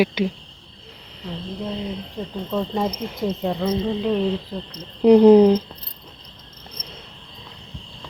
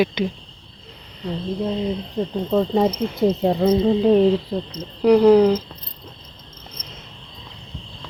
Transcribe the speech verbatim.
పెట్టి ఇదే ఏడు చెట్టు ఇంకోటి నరికి ఇచ్చేసారు. రెండు ఉండే ఏడు చెట్లు.